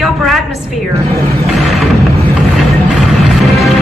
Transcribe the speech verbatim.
Opera atmosphere.